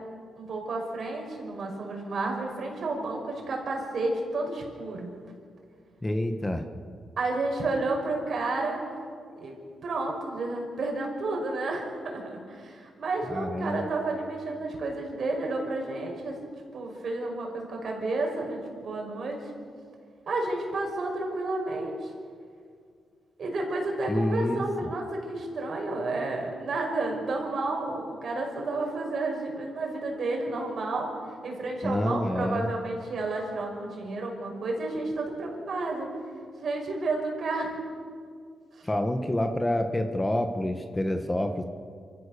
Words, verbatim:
um pouco à frente, numa sombra de uma árvore, em frente ao banco de capacete, todo escuro. Eita. A gente olhou pro cara e pronto, já perdemos tudo, né? Mas não, o cara tava ali mexendo nas coisas dele, olhou pra gente, assim, tipo, fez alguma coisa com a cabeça, a gente, boa noite. A gente passou tranquilamente. E depois até conversou, falei, nossa, que estranho, é nada, normal, o cara só tava fazendo na vida dele, normal, em frente ao banco, provavelmente ia lá tirar algum dinheiro, alguma coisa, e a gente todo preocupado, a gente vendo o cara. Falam que lá pra Petrópolis, Teresópolis,